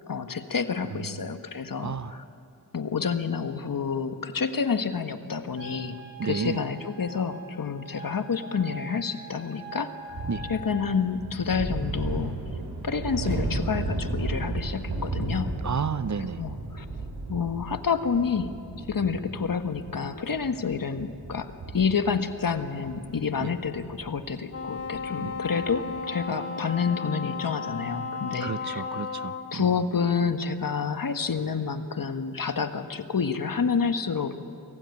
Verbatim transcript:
어 재택을 하고 있어요. 그래서 아 뭐 오전이나 오후 그 출퇴근 시간이 없다 보니 그 네. 시간을 쪼개서 좀 제가 하고 싶은 일을 할 수 있다 보니까 네. 최근 한 두 달 정도 프리랜서 일을 추가해 가지고 일을 하기 시작했거든요. 아 그래서 네네. 어 하다 보니 지금 이렇게 돌아보니까 프리랜서 일은 그러니까 일반 직장은 일이 네. 많을 때도 있고 적을 때도 있고 이렇게 좀 그래도 제가 받는 돈은 일정하잖아요. 근데 그렇죠, 그렇죠. 부업은 제가 할 수 있는 만큼 받아 가지고 일을 하면 할수록